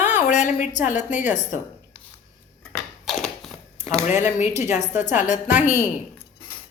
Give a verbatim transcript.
आवळ्याला मीठ चालत नाही जास्त, आवळ्याला मीठ जास्त चालत नाही.